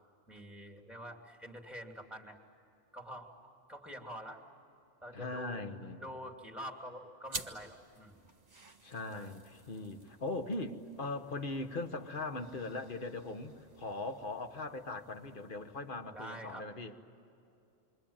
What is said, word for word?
มีเรียกว่าเอนเตอร์เทนกับมันนะก็พอก็เพียงพอละเราจะดูดูกี่รอบก็ก็ไม่เป็นไรหรอกใช่พี่โอ้พี่เอ่อพอดีเครื่องซักผ้ามันเตือนแล้วเดี๋ยวเดี๋ยวเดี๋ยวผมขอขอเอาผ้าไปตากก่อนนะพี่เดี๋ยวเดี๋ยวค่อยมามาคุยกันต่อได้ครับเลยไหมพี่